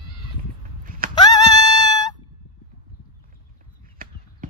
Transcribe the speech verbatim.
(no speech)